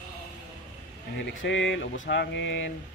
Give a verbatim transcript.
Inhale, exhale, ubos hangin.